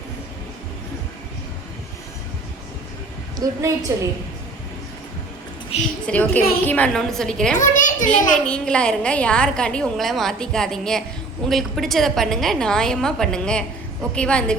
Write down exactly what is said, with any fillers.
Good night சொல்லி. சரி okay, முக்கியமான ஒன்று சொல்லிக்கிறேன். நீங்கள் நீங்களாக இருங்க, யாருக்காண்டி உங்களை மாற்றிக்காதீங்க. உங்களுக்கு பிடிச்சதை பண்ணுங்கள், நியாயமாக பண்ணுங்கள். ஓகேவா? இந்த